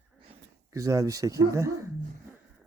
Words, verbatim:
güzel bir şekilde